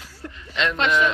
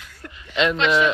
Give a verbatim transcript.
En, uh,